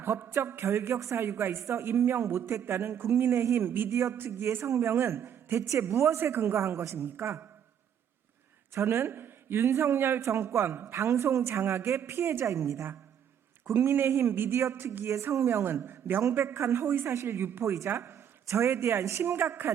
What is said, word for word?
법적 결격 사유가 있어 임명 못했다는 국민의힘 미디어 특위의 성명은 대체 무엇에 근거한 것입니까? 저는 윤석열 정권 방송 장악의 피해자입니다. 국민의힘 미디어 특위의 성명은 명백한 허위사실 유포이자 저에 대한 심각한